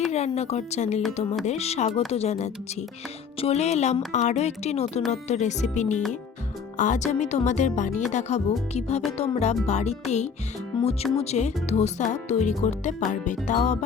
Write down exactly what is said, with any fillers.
রান্নাঘর চ্যানেলে তোমাদের স্বাগত জানাচ্ছি। চলে এলাম আরও একটি নতুনত্ব রেসিপি নিয়ে। আজ আমি তোমাদের বানিয়ে দেখাবো কিভাবে তোমরা বাড়িতেই মুচমুচে ধোসা তৈরি করতে পারবে, তাও আবার